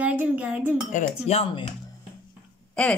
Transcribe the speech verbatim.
Gördüm gördüm. gördüm. Evet yanmıyor. Evet.